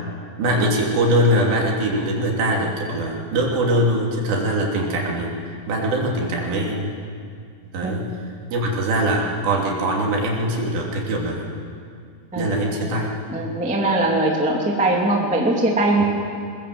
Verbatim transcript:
Bạn ấy chỉ cô đơn là bạn ấy tìm đến người ta để, kiểu là, đỡ cô đơn thôi, chứ thật ra là tình cảm thì bạn ấy vẫn còn tình cảm ấy. Đấy, nhưng mà thật ra là còn thì còn nhưng mà em không chịu được cái kiểu đấy, nên là em chia tay. Ừ, thì em đang là người chủ động chia tay đúng không? Vậy lúc chia tay